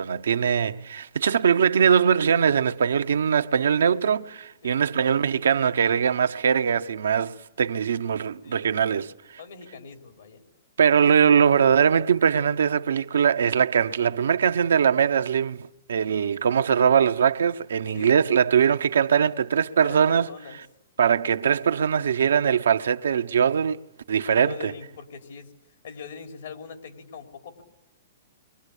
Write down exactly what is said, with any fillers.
Ajá, tiene, de hecho, esa película tiene dos versiones en español. Tiene un español neutro y un español mexicano que agrega más jergas y más tecnicismos re- regionales. Más mexicanismos, vaya. Pero lo, lo verdaderamente impresionante de esa película es la, can- la primera canción de Alameda Slim, el cómo se roba las vacas, en inglés la tuvieron que cantar entre tres personas Personas. para que tres personas hicieran el falsete, el yodel El diferente. yodeling, porque si es, el yodeling sí es alguna técnica un poco